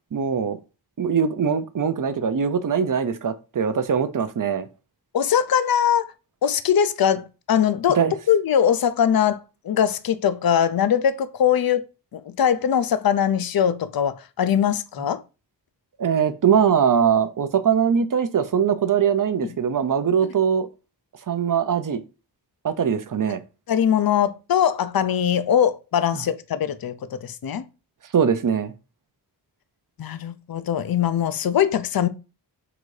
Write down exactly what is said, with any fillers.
もう、もう言うもん文句ないというか、言うことないんじゃないですかって私は思ってますね。お魚、お好きですか？あの、ど、どういうお魚が好きとか、なるべくこういうタイプのお魚にしようとかはありますか？えーっと、まあ、お魚に対してはそんなこだわりはないんですけど、まあ、マグロとサンマ、アジあたりですかね。光り物と赤身をバランスよく食べるということですね。そうですね。なるほど。今もうすごいたくさん